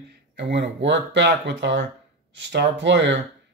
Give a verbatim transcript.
and we're going to work back with our star player